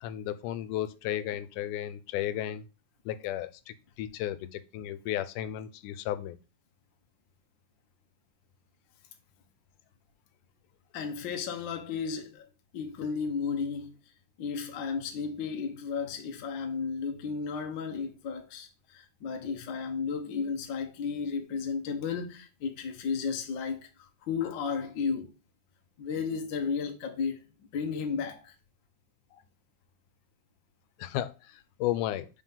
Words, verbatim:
and the phone goes try again, try again, try again, like a strict teacher rejecting every assignment you submit. And face unlock is equally moody. If I am sleepy, it works. If I am looking normal, it works. But if I am look even slightly representable, it refuses like, who are you? Where is the real Kabir? Bring him back. Oh my!